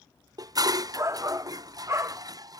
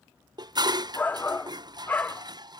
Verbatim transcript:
(no speech)